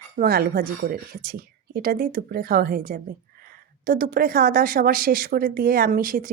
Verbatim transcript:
এবং আলু ভাজি করে রেখেছি। এটা দিয়ে দুপুরে খাওয়া হয়ে যাবে। তো দুপুরে খাওয়া দাওয়া সবার শেষ করে দিয়ে আমি সেই